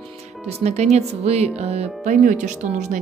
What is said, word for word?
То есть, наконец, вы поймете, что нужно